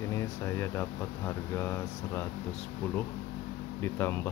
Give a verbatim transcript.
Ini saya dapat harga seratus sepuluh ditambah